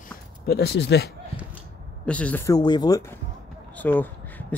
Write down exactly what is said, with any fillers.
but this is the this is the full wave loop. So